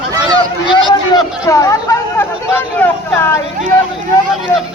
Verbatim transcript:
নিয়োগ চাই, নিয়োগ নিয়োগ চাই, নিয়োগ নিয়োগ